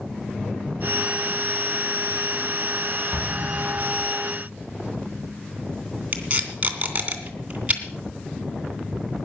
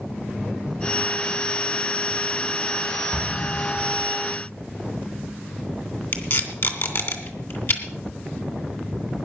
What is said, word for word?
(no speech)